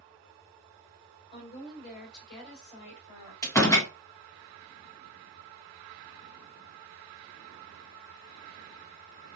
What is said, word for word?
On going there to get a site for our